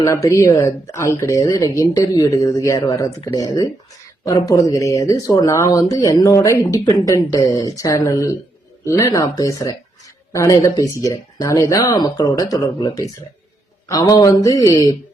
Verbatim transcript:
நான் பெரிய ஆள் கிடையாது, எனக்கு இன்டர்வியூ எடுக்கிறதுக்கு யாரும் வர்றது கிடையாது, வரப்போகிறது கிடையாது. ஸோ நான் வந்து என்னோட இண்டிபெண்ட் சேனலில் நான் பேசுகிறேன், நானே தான் பேசிக்கிறேன், நானே தான் மக்களோட தொடர்புல பேசுகிறேன். அவன் வந்து